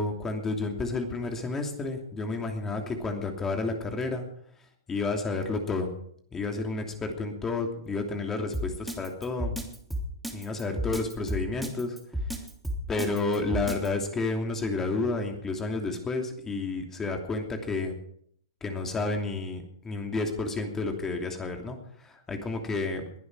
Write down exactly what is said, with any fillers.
Cuando yo empecé el primer semestre, yo me imaginaba que cuando acabara la carrera iba a saberlo todo, iba a ser un experto en todo, iba a tener las respuestas para todo, iba a saber todos los procedimientos, pero la verdad es que uno se gradúa incluso años después y se da cuenta que, que no sabe ni, ni un diez por ciento de lo que debería saber, ¿no? Hay como que